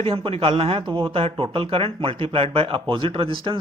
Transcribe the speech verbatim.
यदि हमको निकालना है तो वो होता है total current multiplied by opposite resistance